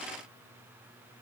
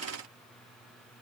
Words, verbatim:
(no speech)